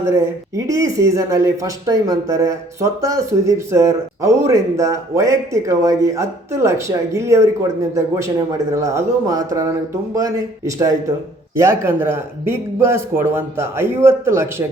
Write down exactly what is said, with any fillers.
ಅಂದ್ರೆ ಇಡೀ ಸೀಸನ್ ಅಲ್ಲಿ ಫಸ್ಟ್ ಟೈಮ್ ಅಂತಾರೆ ಸ್ವತಃ ಸುದೀಪ್ ಸರ್ ಅವರಿಂದ ವೈಯಕ್ತಿಕವಾಗಿ ಹತ್ತು ಲಕ್ಷ ಗಿಲ್ಲಿ ಅವ್ರಿಗೆ ಕೊಡ್ತೀನಿ ಅಂತ ಘೋಷಣೆ ಮಾಡಿದ್ರಲ್ಲ, ಅದು ಮಾತ್ರ ನನಗೆ ತುಂಬಾನೇ ಇಷ್ಟ ಆಯ್ತು. ಯಾಕಂದ್ರ ಬಿಗ್ ಬಾಸ್ ಕೊಡುವಂತ ಐವತ್ತು ಲಕ್ಷ